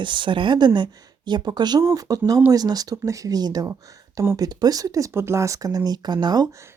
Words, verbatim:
зсередини я покажу вам в одному із наступних відео. Тому підписуйтесь, будь ласка, на мій канал